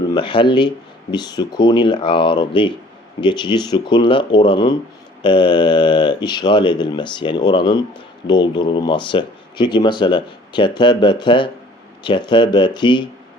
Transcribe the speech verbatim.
mahalli bis sukunil aridi. Geçici sükunla oranın e, işgal edilmesi. Yani oranın doldurulması. Çünkü mesela ketebete, ketebeti